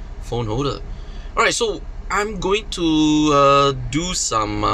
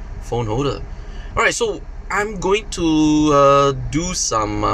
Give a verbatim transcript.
phone holder. Alright, so I'm going to uh, do some uh,